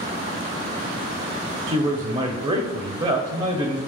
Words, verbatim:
Keywords that might break for you, but might have been